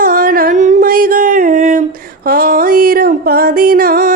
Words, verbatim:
நன்மைகள் ஆயிரம் பதினாறு